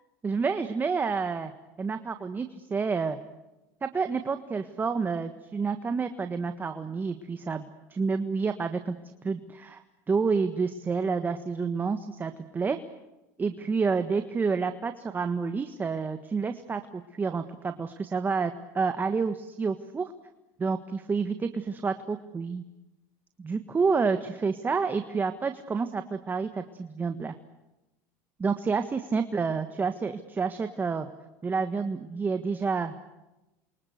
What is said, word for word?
Je mets je mets, heu, les macaronis, tu sais, heu, ça peut être n'importe quelle forme, heu, tu n'as qu'à mettre des macaronis et puis ça tu mets bouillir avec un petit peu d'eau et de sel, heu, d'assaisonnement si ça te plaît et puis, heu, dès que la pâte sera mollisse, heu, tu ne laisses pas trop cuire en tout cas parce que ça va, heu, aller aussi au four, donc il faut éviter que ce soit trop cuit. Du coup, heu, tu fais ça et puis après tu commences à préparer ta petite viande là. Donc c'est assez simple, heu, tu achè tu achètes, heu, de la viande qui est déjà